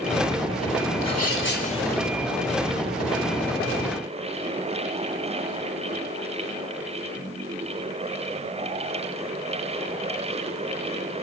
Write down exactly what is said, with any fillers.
(no speech)